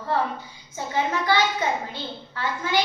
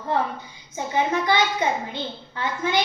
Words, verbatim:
सेकर्मकात् कर्मणि आत्मने